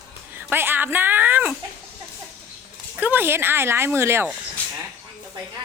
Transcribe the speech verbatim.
ไปอาบน้ำคือว่าเห็นอ้ายหลายมือแล้ว